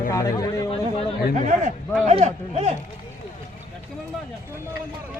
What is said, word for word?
काढा